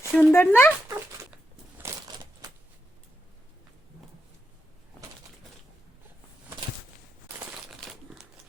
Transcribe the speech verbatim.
সুন্দর না?